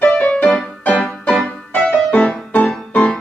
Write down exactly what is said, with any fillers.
(no speech)